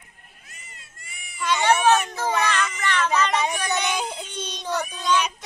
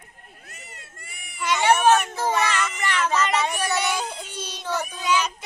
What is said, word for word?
hello বন্ধুরা, আমরা আবার চলে এসেছি নতুন